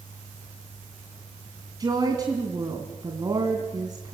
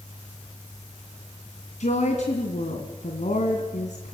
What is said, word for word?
Joy to the world, the Lord is come.